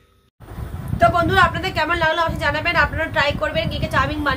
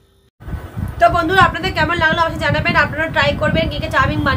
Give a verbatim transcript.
তো বন্ধুরা আপনাদের কেমন লাগলো অবশ্যই জানাবেন, আপনারা ট্রাই করবেন কে কে চাউমিন